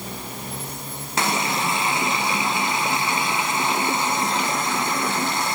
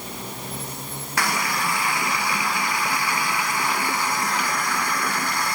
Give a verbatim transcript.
(no speech)